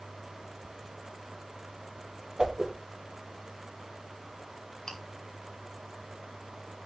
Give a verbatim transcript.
(no speech)